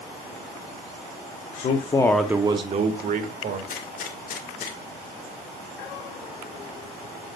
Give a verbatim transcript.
So far there was no break point.